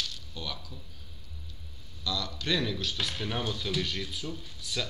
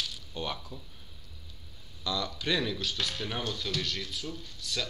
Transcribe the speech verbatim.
ovako. A pre nego što ste namotali žicu, sa